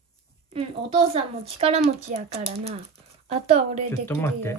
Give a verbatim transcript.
うん、お父さんも力持ちやからな。あとは俺できるよ。ちょっと待って。